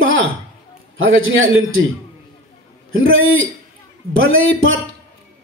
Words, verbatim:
pa haga jinga lenti hendrai balai pat